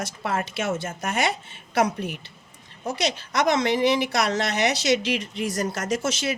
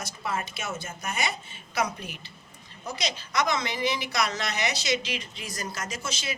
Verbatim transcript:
First part क्या हो जाता है, कंप्लीट। ओके, अब हमें निकालना है शेडेड रीजन का। देखो शेड